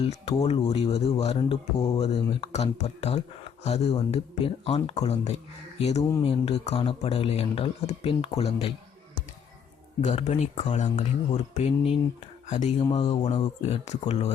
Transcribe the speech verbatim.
தோல் உரிவது வறண்டு போவது காணப்பட்டால் அது வந்து பெண் ஆண் குழந்தை. எதுவும் என்று காணப்படவில்லை என்றால் அது பெண் குழந்தை. கர்ப்பிணி காலங்களில் ஒரு பெண்ணின் அதிகமாக உணவு எடுத்துக்கொள்வது